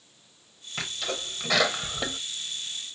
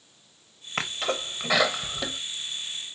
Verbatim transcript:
(no speech)